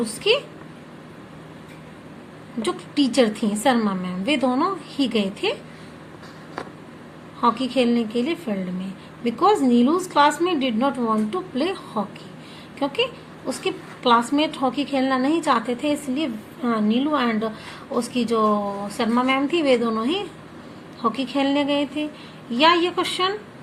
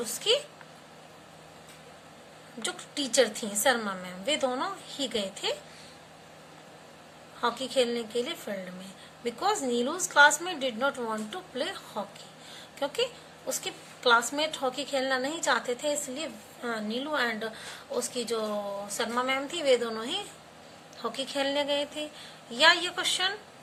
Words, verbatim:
उसकी जो टीचर थी शर्मा मैम, वे दोनों ही गए थे हॉकी खेलने के लिए फील्ड में। Because नीलूज classmate did not want to play hockey, क्योंकि उसके क्लासमेट हॉकी खेलना नहीं चाहते थे, इसलिए नीलू एंड उसकी जो शर्मा मैम थी वे दोनों ही हॉकी खेलने गए थे। या ये क्वेश्चन